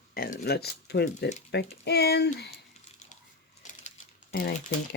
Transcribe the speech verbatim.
And let's put it back in. And I think